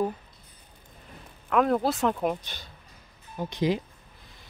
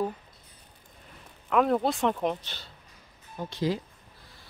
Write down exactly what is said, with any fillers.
un euro cinquante. Ok.